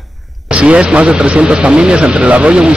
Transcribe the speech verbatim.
Si es más de trescientas familias entre el arroyo